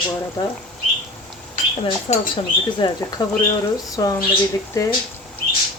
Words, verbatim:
Bu arada hemen salçamızı güzelce kavuruyoruz soğanla birlikte.